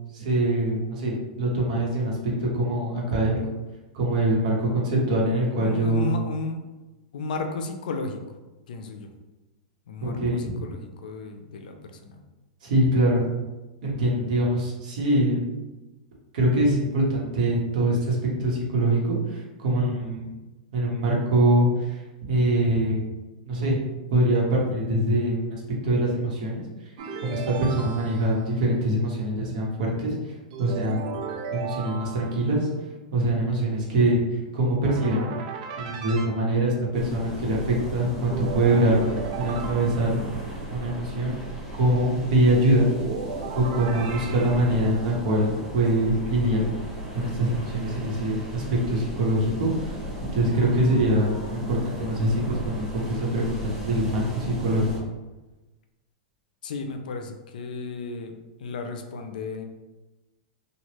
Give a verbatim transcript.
se, no sé, lo toma desde un aspecto como académico, como el marco conceptual en el cual Un, un yo, ma- un- un marco psicológico, pienso yo. Un marco ok, psicológico de, de la persona. sí, claro, entiendo, digamos, sí, creo que es importante todo este aspecto psicológico como en un, en un marco, eh, no sé, podría partir desde un aspecto de las emociones, cómo esta persona maneja diferentes emociones, ya sean fuertes o sean emociones más tranquilas, o sean emociones que, cómo perciben de esta manera esta persona que le afecta, cuánto puede durar en atravesar una emoción, cómo pide ayuda o cómo busca la manera en la cual puede lidiar con estas emociones en ese aspecto psicológico. Entonces creo que sería importante, no sé si responde un poco esta pregunta del marco psicológico. Sí, me parece que la responde